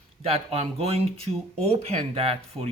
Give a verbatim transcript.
that I'm going to open that for